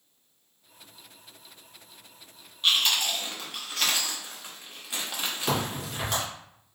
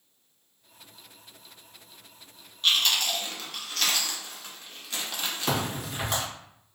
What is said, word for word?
(no speech)